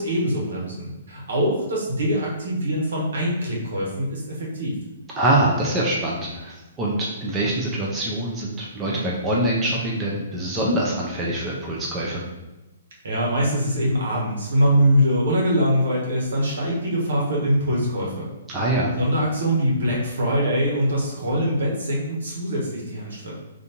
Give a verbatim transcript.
ebenso bremsen. Auch das Deaktivieren von Einklickkäufen ist effektiv. Ah, das ist ja spannend. Und in welchen Situationen sind Leute beim Online-Shopping denn besonders anfällig für Impulskäufe? Ja, meistens ist es eben abends, wenn man müde oder gelangweilt ist, dann steigt die Gefahr für Impulskäufe. Ah ja. Sonderaktionen wie Black Friday und das Scrollen im Bett senken zusätzlich die Hemmschwelle.